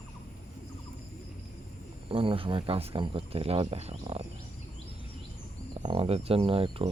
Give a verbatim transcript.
অন্য সময় কাজ কাম করতে গেলে আবার দেখা পাওয়া যায়। আমাদের জন্য একটু